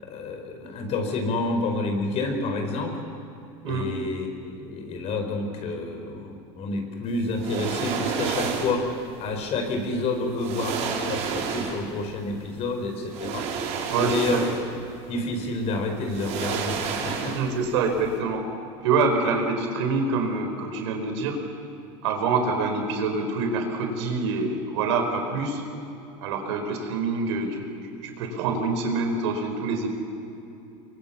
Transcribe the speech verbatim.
heu, intensément pendant les week-ends, par exemple Mmh. et et là, donc heu, on est plus intéressé puisqu'à chaque fois, à chaque épisode, on veut voir ce qui va se passer sur le prochain épisode et cetera. Ouais, c'est C'est, heu, ça. difficile d'arrêter de le regarder. Mmh mh, c'est ça, exactement. Et ouais, avec l'arrivée du streaming, comme, heu, comme tu viens de le dire, avant, tu avais un épisode tous les mercredis et voilà, pas plus. Alors qu'avec le streaming, heu, tu tu tu peux te prendre une semaine où tu enchaînes tous les ép